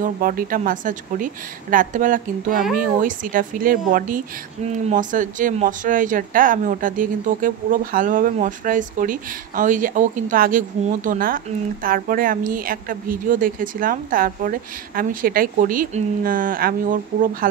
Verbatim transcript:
ওর বডিটা মাসাজ করি। রাত্রেবেলা কিন্তু আমি ওই সিটাফিলের বডি মসাজ যে ময়শ্চারাইজারটা আমি ওটা দিয়ে কিন্তু ওকে পুরো ভালোভাবে ময়শ্চারাইজ করি। ওই যে ও কিন্তু আগে ঘুমোতো না, তারপরে আমি একটা ভিডিও দেখেছিলাম, তারপরে আমি সেটাই করি। আমি ওর পুরো ভালো